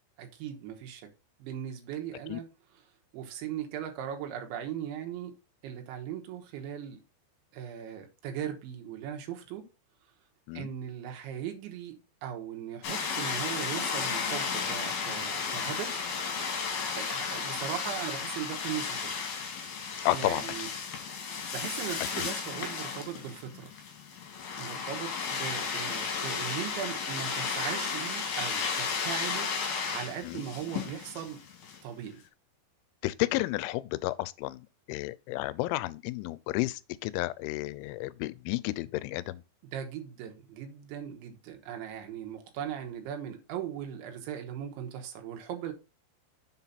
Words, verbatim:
أكيد ما فيش شك. بالنسبة لي أكيد. أنا وفي سِنّي كده كرجل أربعيني يعني، اللي اتعلّمته خلال آآ تجاربي واللي أنا شُفته، إمم. إن اللي هيجري أو إنه يحُط إن هو يوصل للموقف ده ك كهدف، أ بصراحة أنا باحس إن ده قمّة الذكاء. آه طبعًا أكيد. يعني باحس إن الحب أكيد. ده شعور مرتبط بالفطرة، مرتبط ب ب بإن أنت ما تسعاش ليه أو تفتعله على قد إمم. ما هو بيحصل طبيعي. تفتكر إن الحب ده أصلًا آآ عبارة عن إنه رزق كده آآ ب بييجي للبني آدم؟ ده جدًا، جدًا، جدًا. أنا يعني مقتنع إن ده من أول الأرزاق اللي ممكن تحصل، والحب